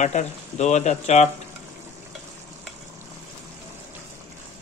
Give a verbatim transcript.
टमाटर दो अदद चाट,